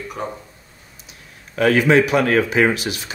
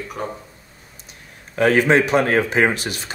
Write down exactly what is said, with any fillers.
club. Uh, you've made plenty of appearances for